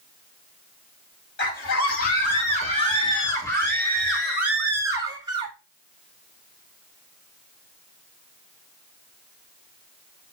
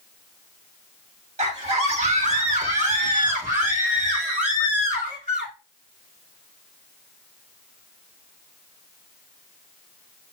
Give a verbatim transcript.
(no speech)